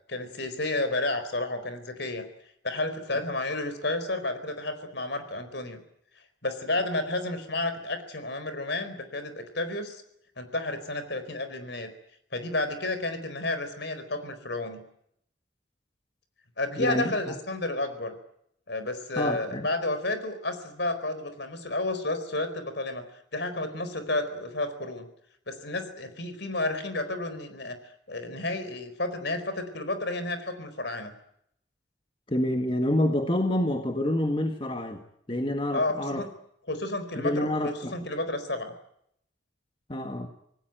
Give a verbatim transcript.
كانت سياسية بارعة بصراحة وكانت ذكية. تحالفت ساعتها مع يوليوس قيصر، بعد كده تحالفت مع مارك أنطونيو. بس بعد ما اتهزمت في معركة أكتيوم أمام الرومان بقيادة أكتافيوس، انتحرت سنة ثلاثين قبل الميلاد. فدي بعد كده كانت النهاية الرسمية للحكم الفرعوني. قبليها يعني دخل الإسكندر الأكبر. آه، بس اه آه، بعد وفاته أسس بقى قائد بطليموس الأول سلالة سلالة البطالمة. دي حكمت مصر ثلاث ثلاث قرون. بس الناس في في مؤرخين بيعتبروا إن إن- آه، نهاية فترة نهاية فترة كليوباترا هي نهاية حكم الفراعنة. تمام، يعني هم البطالمة معتبرينهم من الفراعنة، لان انا اعرف اه خصوصا اعرف خصوصا لان كليوباترا انا اعرف خصوصا كليوباترا السبعة. اه اه